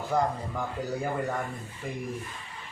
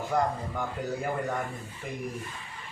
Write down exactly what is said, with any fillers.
สร้างเนี่ยมาเป็นระยะเวลาหนึ่งปี